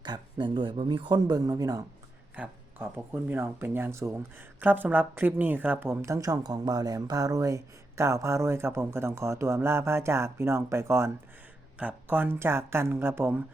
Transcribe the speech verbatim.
ครับเนื่องด้วยบ่มีคนเบิ่งเนาะพี่น้องครับขอบพระคุณพี่น้องเป็นอย่างสูงครับสำหรับคลิปนี้ครับผมทั้งช่องของบ่าวแหลมพารวยก้าวพารวยครับผมก็ต้องขอตัวลาพาจากพี่น้องไปก่อนครับก่อนจากกันครับผม